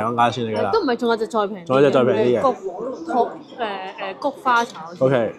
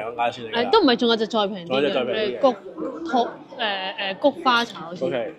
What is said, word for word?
兩間先嚟㗎啦。都唔係，仲有隻再平啲嘅，菊桃誒誒菊花炒。O K。